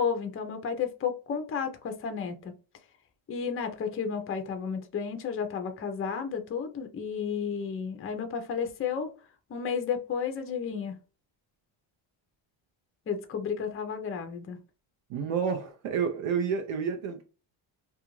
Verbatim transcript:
novo, então meu pai teve pouco contato com essa neta. E na época que o meu pai estava muito doente, eu já estava casada, tudo, e aí meu pai faleceu. Um mês depois, adivinha? Eu descobri que eu estava grávida. Não, eu, eu ia, eu ia tentar.